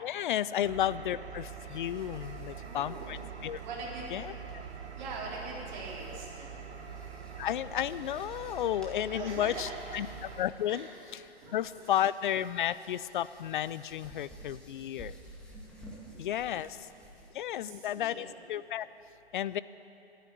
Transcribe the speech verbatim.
Yes, I love their perfume, like Tom Ford's beer. Yeah, I I know. And in March twenty eleven, her father Matthew stopped managing her career. Yes, yes, that, that is correct. And then